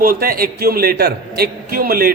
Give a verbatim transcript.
बोलते हैं accumulator. Accumulator